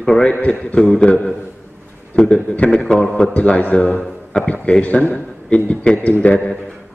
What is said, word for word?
correlated to the to the chemical fertilizer application, indicating that